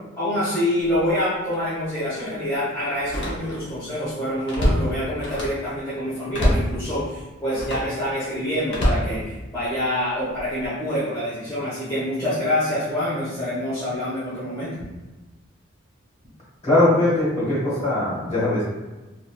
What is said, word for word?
Aún así, lo voy a tomar en consideración. En realidad, agradezco que tus consejos fueron muy buenos. Lo voy a comentar directamente con mi familia, incluso pues ya me están escribiendo para que vaya o para que me apure con la decisión. Así que muchas gracias, Juan. Nos estaremos hablando en otro momento. Claro, cuídate, cualquier cosa, ya sabes.